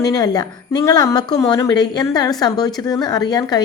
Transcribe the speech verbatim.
ഒന്നിനുമല്ല. നിങ്ങൾ അമ്മക്കും മോനും ഇടയിൽ എന്താണ് സംഭവിച്ചതെന്ന് അറിയാൻ കഴിഞ്ഞു